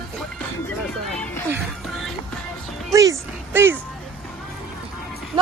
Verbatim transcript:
Please, please.